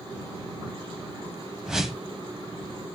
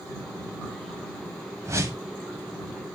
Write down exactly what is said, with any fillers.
(no speech)